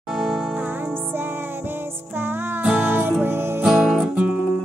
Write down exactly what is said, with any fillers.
I'm satisfied with